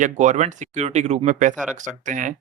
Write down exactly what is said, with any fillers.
या government security group में पैसा रख सकते हैं